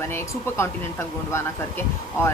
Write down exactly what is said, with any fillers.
बने एक super continent था गोंडवाना करके। और